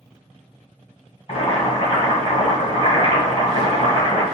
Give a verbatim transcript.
(no speech)